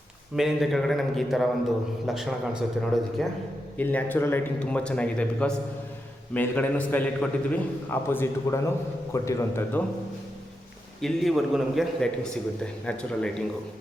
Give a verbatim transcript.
ಮೇಲಿಂದ ಕೆಳಗಡೆ ನಮಗೆ ಈ ಥರ ಒಂದು ಲಕ್ಷಣ ಕಾಣಿಸುತ್ತೆ ನೋಡೋದಕ್ಕೆ. ಇಲ್ಲಿ ನ್ಯಾಚುರಲ್ ಲೈಟಿಂಗ್ ತುಂಬ ಚೆನ್ನಾಗಿದೆ, ಬಿಕಾಸ್ ಮೇಲ್ಗಡೆನೂ ಸ್ಕೈಲೈಟ್ ಕೊಟ್ಟಿದ್ವಿ, ಆಪೋಸಿಟು ಕೂಡ ಕೊಟ್ಟಿರುವಂಥದ್ದು. ಇಲ್ಲಿವರೆಗೂ ನಮಗೆ ಲೈಟಿಂಗ್ ಸಿಗುತ್ತೆ, ನ್ಯಾಚುರಲ್ ಲೈಟಿಂಗು.